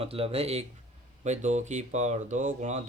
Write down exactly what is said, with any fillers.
मतलब है एक भाई दो की पावर दो गुणा